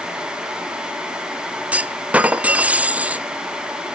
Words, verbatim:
(no speech)